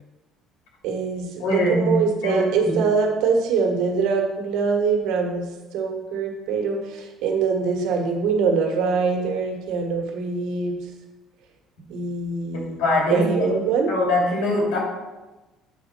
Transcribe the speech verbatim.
Es, es Pues como esta, eh, esta sí, adaptación de Drácula de Bram Stoker, pero en donde sale Winona Ryder, Keanu Reeves y ¿te Olivia parece? Colman. Ahora que lo